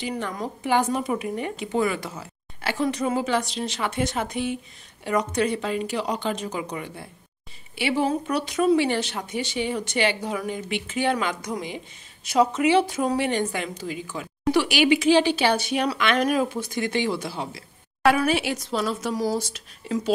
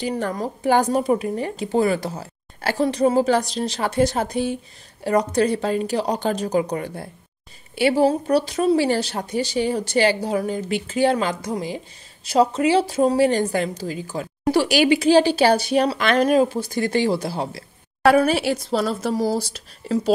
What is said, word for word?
Thromboplastin নামক plasma প্রোটিনে কি পরিণত হয়। এখন থ্রোম্বোপ্লাস্টিন সাথে সাথেই রক্তের হেপারিনকে অকার্যকর করে দেয় এবং প্রোথ্রম্বিনের সাথে সে হচ্ছে এক ধরনের বিক্রিয়ার মাধ্যমে সক্রিয় থ্রোম্বিন এনজাইম তৈরি করে। কিন্তু এই বিক্রিয়াটি ক্যালসিয়াম আয়নের উপস্থিতিতেই হতে হবে, কারণে it's one of the most important